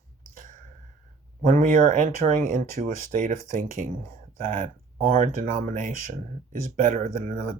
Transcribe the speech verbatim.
When we are entering into a state of thinking that our denomination is better than another